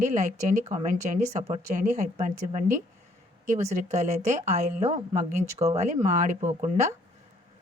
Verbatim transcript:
Like చేయండి, comment చేయండి, support చేయండి, హైప్ పాయింట్స్ ఇవ్వండి. ఈ ఉసిరికాయలు అయితే ఆయిల్లో మగ్గించుకోవాలి, మాడిపోకుండా.